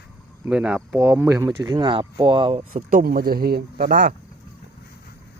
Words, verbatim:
bên à po mềm mà chứ cái ngà po sụt tung mà chứ hiền tao đa